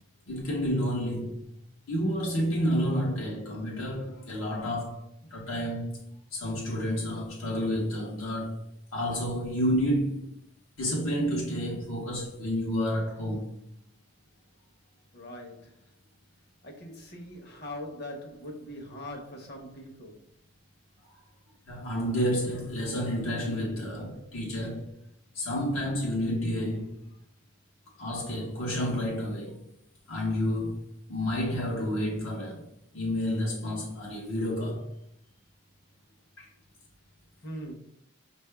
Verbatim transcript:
It can be lonely. You are sitting alone at a computer a lot of the time. Some students uh, struggle with uh, that. Also, you need discipline to stay focused when you are at home. Right. I can see how that would be hard for some people. Yeah, and there's a lesson interaction with the teacher. Sometimes you need to ask a question right away, and you might have to wait for an email response or a video call. Hmm.